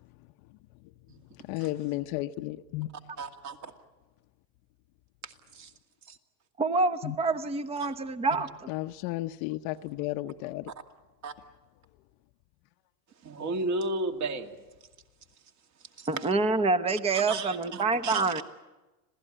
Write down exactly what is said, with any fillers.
I haven't been taking it. Well, what was the purpose of you going to the doctor? I was trying to see if I could battle without it. Oh no, babe. Mm-mm, they gave us something to think on it.